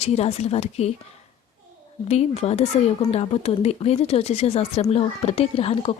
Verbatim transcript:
ఈ రాశుల వారికి ద్వి ద్వాదశ యోగం రాబోతోంది. వేద జ్యోతిష శాస్త్రంలో ప్రతి గ్రహానికి ఒక